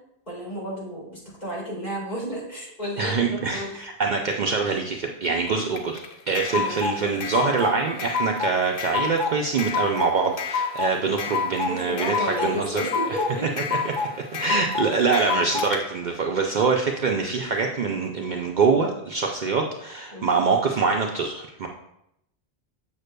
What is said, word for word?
ولا هم برضه بيستكتروا عليك النعم ولا ولا ايه بالظبط دول؟ انا كانت مشابهه ليكي كده، يعني جزء وجزء. آه، في ال- في ال- في الظاهر العام احنا ك- كعيله كويسين، بنتقابل مع بعض، آه، بنخرج، بن برافو بنضحك، عليك. بنهزر. لا لا لا، مش درجه اندفاع، بس هو الفكره ان في حاجات من من جوه الشخصيات مع مم. مواقف معينه بتظهر.